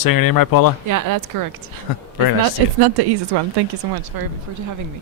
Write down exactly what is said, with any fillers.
Saying your name right, Paula? Yeah, that's correct. Very it's nice. Not, it's not the easiest one. Thank you so much for for having me.